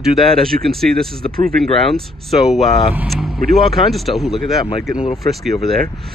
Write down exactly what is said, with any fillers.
Do that. As you can see, this is the proving grounds. So uh, we do all kinds of stuff. Ooh, look at that. Mike getting a little frisky over there.